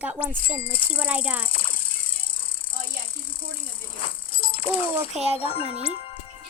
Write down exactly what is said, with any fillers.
Got one spin. Let's see what I got. Oh, uh, yeah, he's recording a video. Oh, okay, I got money.